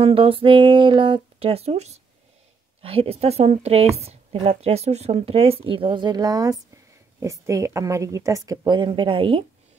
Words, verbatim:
Son dos de la Treasures. Ay, estas son tres. De la Treasures son tres y dos de las este, amarillitas que pueden ver ahí.